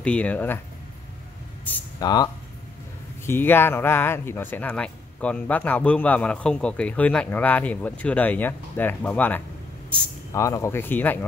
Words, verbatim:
tì nữa này. Đó. Khí ga nó ra ấy, thì nó sẽ là lạnh. Còn bác nào bơm vào mà nó không có cái hơi lạnh nó ra thì vẫn chưa đầy nhá. Đây này, bấm vào này. Đó, nó có cái khí lạnh nó